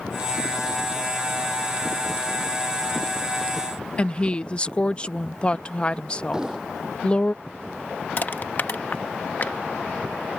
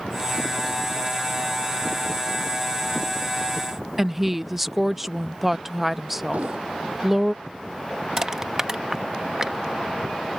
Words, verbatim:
And he, the scourged one, thought to hide himself. Lord,